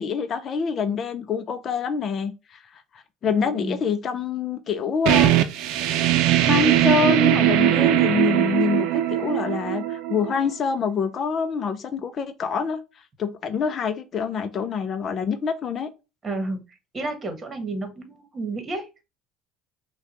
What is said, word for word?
đĩa thì tao thấy gành đen cũng ok lắm nè. Gành đá đĩa thì trong kiểu ờ, hoang sơ, nhưng mà gành đen thì nhìn nhìn một cái kiểu gọi là vừa hoang sơ mà vừa có màu xanh của cây cỏ nữa. Chụp ảnh nó hai cái kiểu này, chỗ này là gọi là nhức nách luôn đấy. Ờ, ý là kiểu chỗ này nhìn nó cũng hùng vĩ ấy.